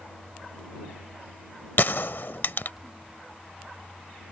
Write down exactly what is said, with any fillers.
(no speech)